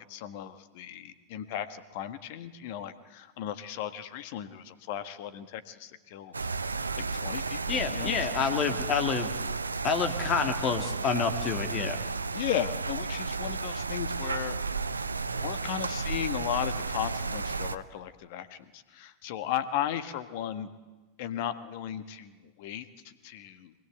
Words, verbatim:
at some of the impacts of climate change. You know, like, I don't know if you saw just recently there was a flash flood in Texas that killed like twenty people. Yeah, you know? yeah. I live, I live, I live kind of close enough to it. Yeah. Yeah, and which is one of those things where we're kind of seeing a lot of the consequences of our collective actions. So I, I for one, am not willing to wait to